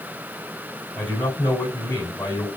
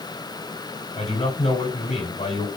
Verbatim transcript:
I do not know what you mean by your